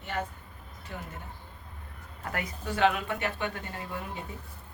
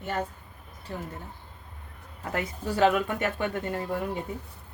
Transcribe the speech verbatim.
Gas ठेवून दिला. आता दुसरा रोल पण त्याच पद्धतीने मी बनवून घेते.